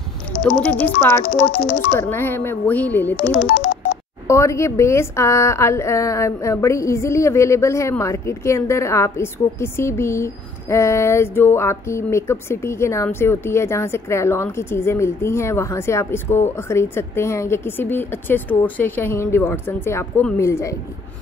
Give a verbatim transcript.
तो मुझे जिस पार्ट को चूज़ करना है मैं वही ले लेती हूँ। और ये बेस आ, आ, आ, बड़ी इजीली अवेलेबल है मार्केट के अंदर। आप इसको किसी भी जो आपकी मेकअप सिटी के नाम से होती है, जहाँ से क्रेलॉन की चीज़ें मिलती हैं, वहाँ से आप इसको ख़रीद सकते हैं, या किसी भी अच्छे स्टोर से, शाहीन, डिवॉटसन से आपको मिल जाएगी।